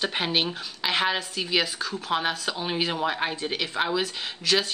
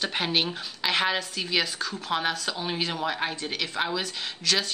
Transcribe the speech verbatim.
depending. I had a C V S coupon. That's the only reason why I did it. If I was just